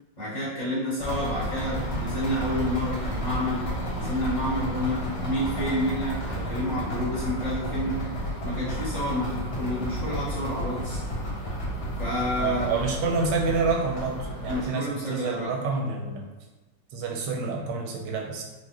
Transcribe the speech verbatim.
بعد كده اتكلمنا سوا، بعد كده نزلنا اول مره معمل، نزلنا المعمل قلنا مين فين مين اتكلموا على الجروب بس المكان فين، ما كانش فيه صور، مش كل حد صور على الواتس. ف هو مش كله مسجل الرقم برضه، يعني في ناس بتنزل الرقم بتنزل الصور الارقام المسجله بس.